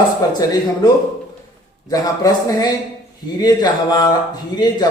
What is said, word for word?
पर चले हम लोग, जहां प्रश्न है हीरे जवाहरात हीरे